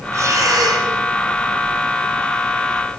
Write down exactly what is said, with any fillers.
(no speech)